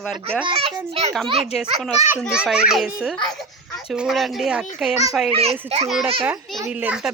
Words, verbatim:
వర్గా complete చేసుకొని వస్తుంది five days చూడండి. అక్కయ్య ఫైవ్ డేస్ చూడక వీళ్ళు ఎంత